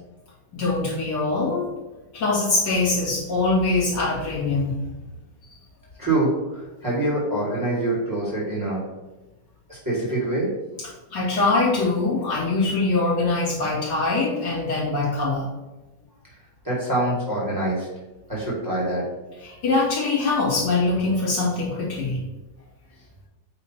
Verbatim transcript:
Don't we all? Closet space is always at a premium. True. Have you ever organized your closet in a specific way? I try to. I usually organize by type and then by color. That sounds organized. I should try that. It actually helps when looking for something quickly.